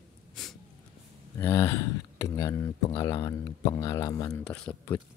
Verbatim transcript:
Nah, dengan pengalaman-pengalaman tersebut